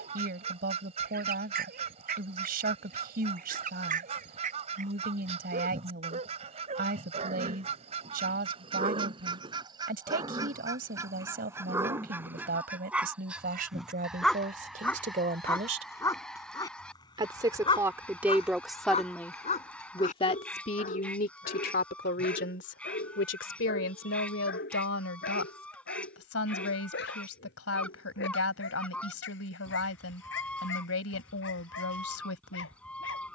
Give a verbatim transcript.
appeared above the port angle. It was a shark of huge size, moving in diagonally, eyes ablaze, jaws wide open. And take heed also to thyself in thy walking, if thou permit this new fashion of driving forth kings to go unpunished. At six o'clock the day broke suddenly, with that speed unique to tropical regions, which experience no real dawn or dusk. The sun's rays pierced the cloud curtain gathered on the easterly horizon, and the radiant orb rose swiftly.